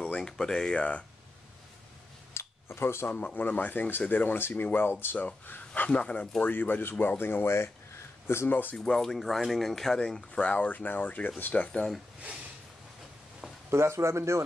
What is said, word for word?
the link, but a uh, a post on my, one of my things said they don't want to see me weld, so I'm not going to bore you by just welding away. This is mostly welding, grinding, and cutting for hours and hours to get this stuff done. But that's what I've been doing.